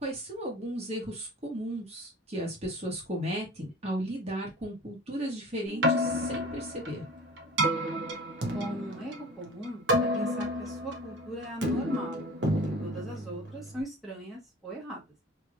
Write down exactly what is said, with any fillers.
Quais são alguns erros comuns que as pessoas cometem ao lidar com culturas diferentes sem perceber? Bom, um erro comum é pensar que a sua cultura é a normal e que todas as outras são estranhas ou erradas.